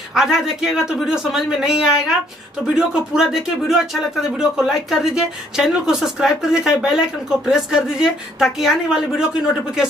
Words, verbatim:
आधा देखिएगा तो वीडियो समझ में नहीं आएगा, तो वीडियो को पूरा देखिए। वीडियो अच्छा लगता है तो वीडियो को लाइक कर दीजिए, चैनल को सब्सक्राइब कर दीजिए, बेल आइकन को प्रेस कर दीजिए ताकि आने वाली वीडियो की नोटिफिकेशन